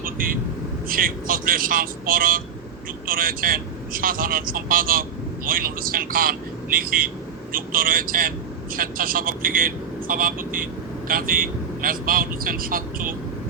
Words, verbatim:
সভাপতি শেখ ফজলে শামস পরর, যুক্ত রয়েছেন সাধারণ সম্পাদক মইনুল হোসেন খান নিখিল, যুক্ত রয়েছেন স্বেচ্ছাসেবক লীগের সভাপতি কাজী মেজবাউল হোসেন সাচ্চু,